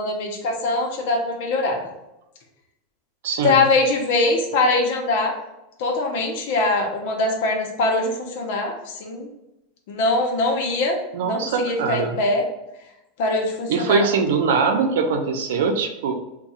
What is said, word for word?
da medicação, tinha dado uma melhorada. Sim. Travei de vez, parei de andar totalmente, a, uma das pernas parou de funcionar, sim, não, não ia, Nossa, não conseguia cara. ficar em pé, parou de funcionar. E foi assim, do nada que aconteceu, tipo...